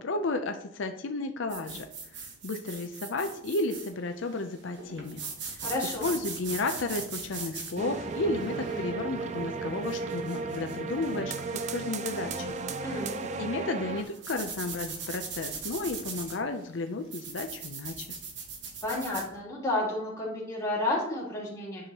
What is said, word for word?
Пробую ассоциативные коллажи. Быстро рисовать или собирать образы по теме. Хорошо. Использую генераторы случайных слов или метод перевернутого мозгового штурма, когда придумываешь какую-то сложную задачу. И методы не только разнообразят процесс, но и помогают взглянуть на задачу иначе. Понятно. Ну да, думаю, комбинируя разные упражнения,